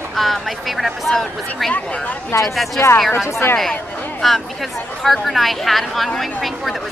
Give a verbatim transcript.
Uh, my favorite episode was Prank War, which nice. that just yeah, aired on Sunday. Um, because Parker and I had an ongoing prank war that was